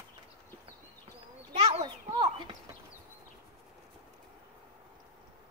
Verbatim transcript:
That was fun.